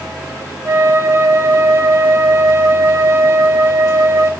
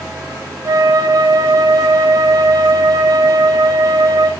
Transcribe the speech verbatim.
(no speech)